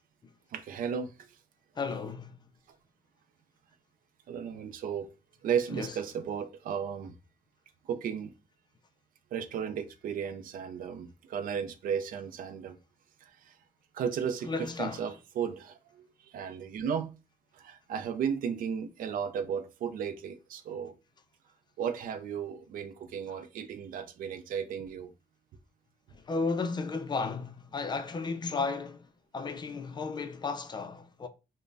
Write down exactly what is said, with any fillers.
Okay, hello. Hello. Hello, Naveen. So let's Yes. discuss about um, cooking, restaurant experience, and um, culinary inspirations and um, cultural Let's significance start. of food. And you know, I have been thinking a lot about food lately. So, what have you been cooking or eating that's been exciting you? Oh, that's a good one. I actually tried uh, making homemade pasta